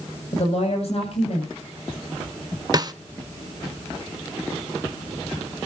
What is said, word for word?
The lawyer was not convinced.